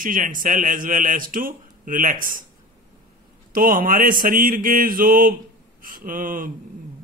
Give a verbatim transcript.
And cell as well as to relax. तो हमारे शरीर के जो